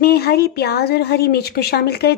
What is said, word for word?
में हरी प्याज और हरी मिर्च को शामिल कर